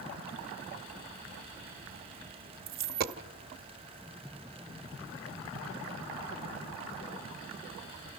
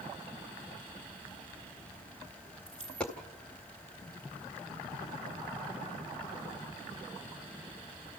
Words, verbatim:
(no speech)